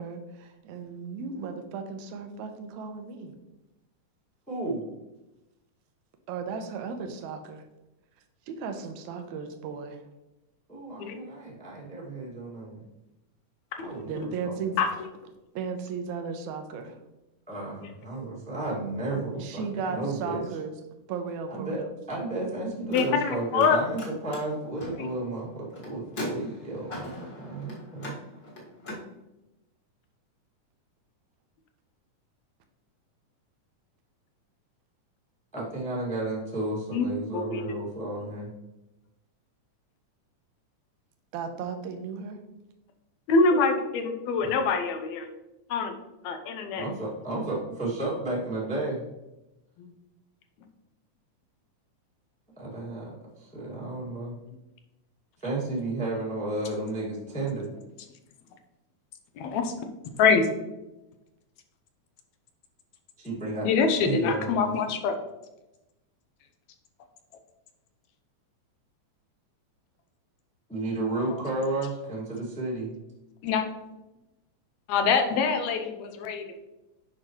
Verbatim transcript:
and you motherfucking start fucking calling me. Who? Or that's her other stalker. She got some stalkers, boy. Oh, I, I, I ain't never had your number. Oh, then Fancy's, Fancy's other stalker. Uh, I was, I never. She got stalkers, for real, for I bet, real. I bet Fancy does stalkers. I'm surprised what the little motherfucker was doing, yo. I think I done got into some niggas over here who follow her. I thought they knew her. Nobody getting through it. Nobody over here on uh, internet. I'm so, I'm so, for sure back in the day. I don't know. Shit, I don't know. Fancy be having them, uh, them niggas tender. Yeah, that's crazy. She bring out yeah, that shit did not come off my truck. You need a real car wash? Come to the city. No. Uh, that, that lady was ready to